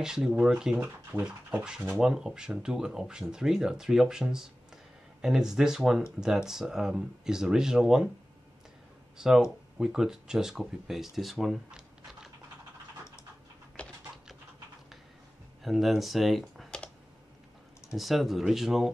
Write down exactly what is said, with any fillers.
Actually working with option one, option two, and option three. There are three options, and it's this one that um, is the original one. So we could just copy paste this one and then say, instead of the original,